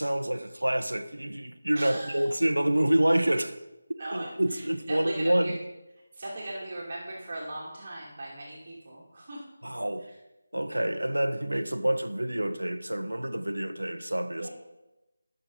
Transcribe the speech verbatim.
Sounds like a classic. You, you're not going to see another movie like it. No, it's, it's definitely going to be. It's definitely going to be remembered for a long time by many people. Wow. Okay, and then he makes a bunch of videotapes. I remember the videotapes, obviously. Yeah.